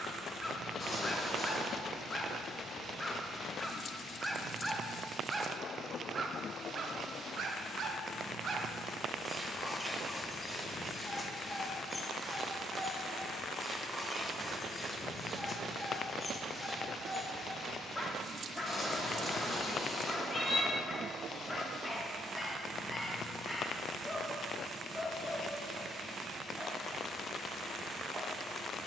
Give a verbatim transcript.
(no speech)